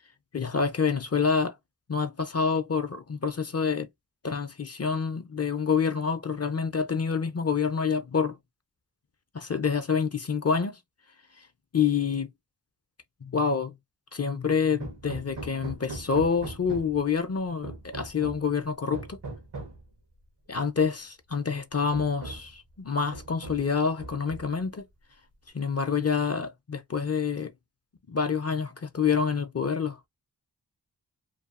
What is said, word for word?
Pero ya sabes que Venezuela no ha pasado por un proceso de transición de un gobierno a otro, realmente ha tenido el mismo gobierno ya por hace, desde hace veinticinco años y wow, siempre desde que empezó su gobierno eh, ha sido un gobierno corrupto. Antes, antes estábamos más consolidados económicamente, sin embargo ya después de varios años que estuvieron en el poder, los